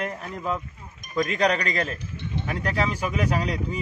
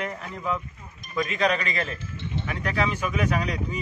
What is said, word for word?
आनी बाब पर्रीकारा कडेन गेले आनी ताका आमी सगळे सांगले, तुवें